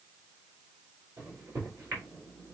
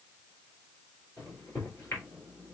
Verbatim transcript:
(no speech)